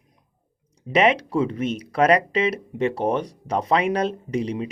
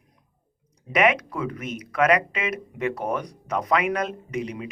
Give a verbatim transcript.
That could be corrected because the final delimitation